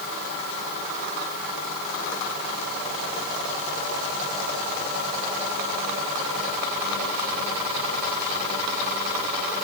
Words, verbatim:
(no speech)